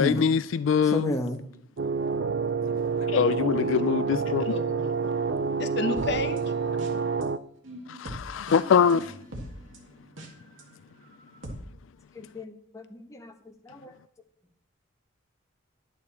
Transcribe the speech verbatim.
Hey, Niecy, bud. Oh, you in a good mood this time? It's the new page. What's on?